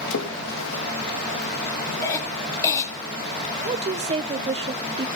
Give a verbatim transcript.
How do you say for Bishop?